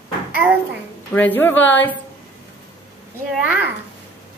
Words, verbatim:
Elephant. Raise your voice. Giraffe.